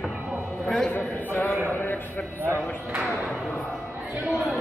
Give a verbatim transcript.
Okay.